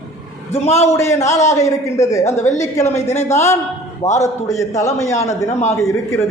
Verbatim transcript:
ஜும்ஆவுடைய நாளாக இருக்கின்றது. அந்த வெள்ளிக்கிழமை தினம்தான் வாரத்துடைய தலைமையான தினமாக இருக்கிறது.